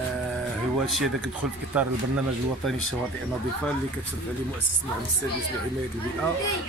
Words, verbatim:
هو الشيء هذا كيدخل في اطار البرنامج الوطني الشواطئ النظيفه اللي كتشرف عليه مؤسسه العام السادس لحمايه البيئه